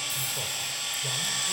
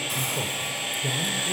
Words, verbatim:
Ecco, piano.